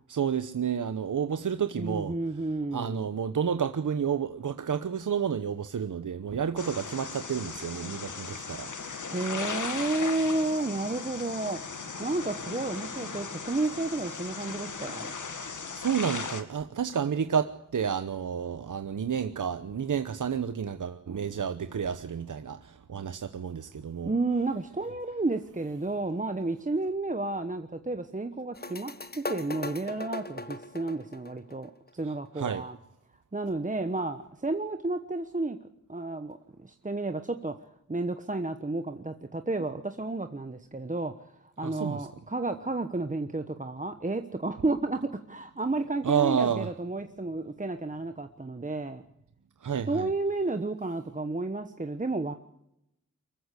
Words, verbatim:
そうですね。あの応募する時うんも、うんあのもうどの学部に応募、学学部そのものに応募するので、もうやることが決まっちゃってるんですよね、入学の時から。へえ、なるほど。なんかすごい面白い。それ国民性でも一緒な感じでしたよ。そうなんですよ。あ、確かアメリカってあの、あのにねんか、にねんかさんねんの時になんかメジャーをデクレアするみたいなお話だと思うんですけどうも。ん、なんか人によるんですけれど、まあでもいちねんめはなんか例えば専攻が決まっててもリベラルアーツが必須なんですよ、割と普通の学校はい。は。なのでまあ専門が決まってる人にあーしてみればちょっと面倒くさいなと思うかも。だって例えば私は音楽なんですけれど、ああ、そうなんですのか。科学、科学の勉強とかえとかなんかあんまり関係ないんだけどとあ思いつつも受けなきゃならなかったので、あ、はいそうはい。いう面ではどうかなとか思いますけど、でも